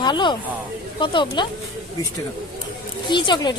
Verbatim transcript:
ভালো। কত ওগুলো? বিশ টাকা। কি চকলেট?